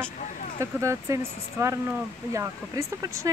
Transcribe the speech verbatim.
tako da cene su stvarno jako pristupačne.